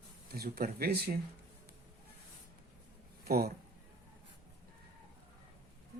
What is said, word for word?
de superficie por